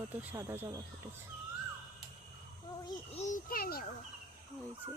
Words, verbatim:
কত সাদা জবা ফুটেছে ওই এইখানেও হয়েছে।